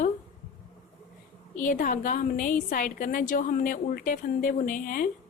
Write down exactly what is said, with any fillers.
ये धागा हमने इस साइड करना है। जो हमने उल्टे फंदे बुने हैं